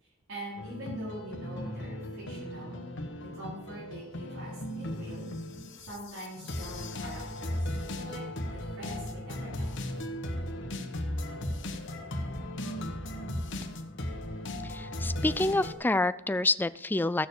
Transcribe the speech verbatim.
And even though we know they're fictional, the comfort they give us is real. Sometimes strong characters, the friends we never Speaking of characters that feel like